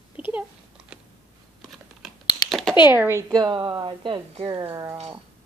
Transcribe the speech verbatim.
Pick it up. Very good. Good girl.